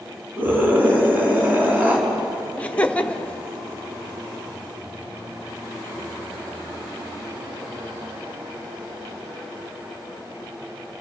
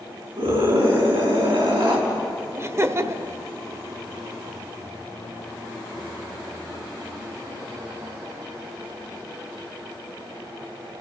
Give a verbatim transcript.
(no speech)